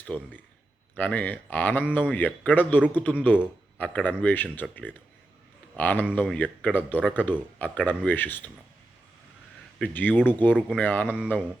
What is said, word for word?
ఇస్తోంది. కానీ ఆనందం ఎక్కడ దొరుకుతుందో అక్కడ అన్వేషించట్లేదు. ఆనందం ఎక్కడ దొరకదో అక్కడ అన్వేషిస్తున్నాం. జీవుడు కోరుకునే ఆనందం